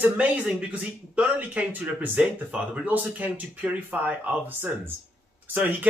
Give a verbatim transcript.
It's amazing because he not only came to represent the Father, but he also came to purify our sins. So he came